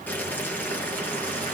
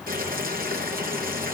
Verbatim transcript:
(no speech)